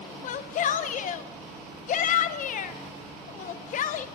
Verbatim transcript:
We'll kill you! Get out here! We'll kill you!